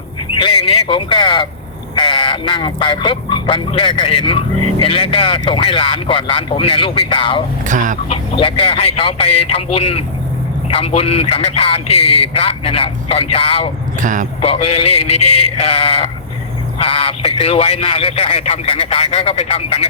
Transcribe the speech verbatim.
เลขนี้ผมก็นั่งไปปุ๊บวันแรกก็เห็นเห็นแล้วก็ส่งให้หลานก่อนหลานผมเนี่ยลูกพี่สาวครับแล้วก็ให้เขาไปทำบุญทำบุญสังฆทานที่พระนั่นแหละตอนเช้าครับบอกเออเลขนี้เอ่ออ่าไปซื้อไว้นะแล้วก็ให้ทำสังฆทานเขาก็ไปทำสังฆ